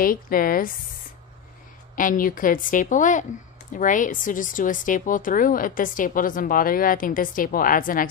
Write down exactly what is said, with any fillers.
take this and you could staple it, right? So just do a staple through. If the staple doesn't bother you, I think the staple adds an extra